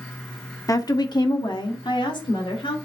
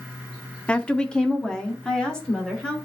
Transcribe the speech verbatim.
After we came away, I asked Mother how